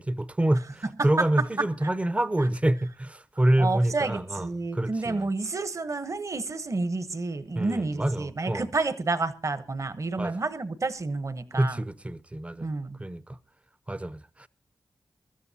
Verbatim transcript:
이제 보통은 들어가면 퓨즈부터 확인을 하고 이제 볼을 어, 보니까 어, 없어야겠지. 근데 뭐 그렇지. 있을 수는 흔히 있을 수는 일이지, 있는 음, 맞아. 일이지. 만약 어, 급하게 들어갔다거나 뭐 이러면 맞아. 확인을 못 할 수 있는 그치, 거니까. 그치, 그치. 맞아. 음. 그러니까. 맞아, 맞아.